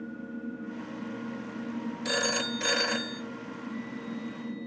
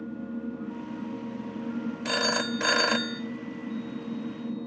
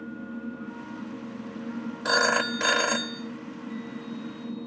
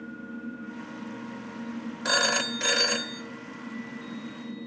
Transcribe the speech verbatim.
(no speech)